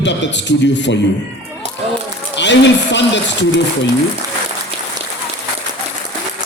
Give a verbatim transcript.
up that studio for you. I will fund that studio for you.